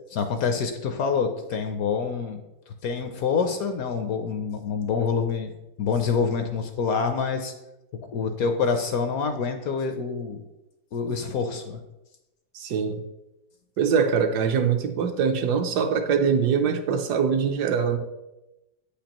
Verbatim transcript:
Senão acontece isso que tu falou, tu tem um bom, tu tem força, né, um bom, um, um bom volume, um bom desenvolvimento muscular, mas o, o teu coração não aguenta o, o, o esforço, né? Sim. Pois é, cara, cardio é muito importante, não só para academia, mas para a saúde em geral.